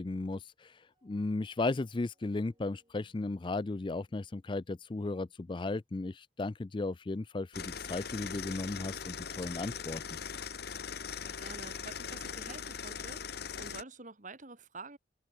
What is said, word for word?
muss. Hm, ich weiß jetzt, wie es gelingt, beim Sprechen im Radio die Aufmerksamkeit der Zuhörer zu behalten. Ich danke dir auf jeden Fall für die Zeit, die du dir genommen hast und die tollen Antworten. Sehr gerne. Freut mich, dass ich dir helfen konnte. Und solltest du noch weitere Fragen